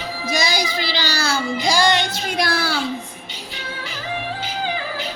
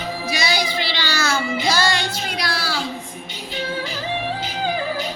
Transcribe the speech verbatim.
Jai Sriram, Jai Sriram.